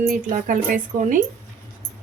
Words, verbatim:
ఇట్లా కలిపేసుకొని